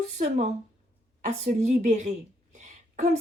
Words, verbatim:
doucement à se libérer. Comme